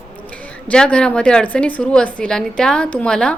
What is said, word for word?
ज्या घरामध्ये अडचणी सुरू असतील आणि त्या तुम्हाला